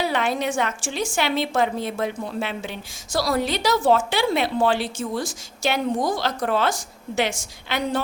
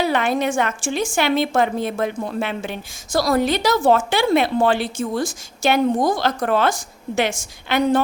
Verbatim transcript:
line is actually semi-permeable membrane. So only the water molecules can move across this and not